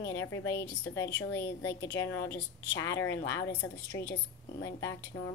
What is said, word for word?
and everybody just eventually, like the general just chatter and loudness of the street just went back to normal.